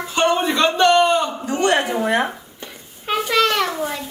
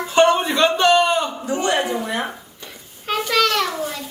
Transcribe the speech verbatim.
할아버지 간다. 누구야 정우야? 할아버지.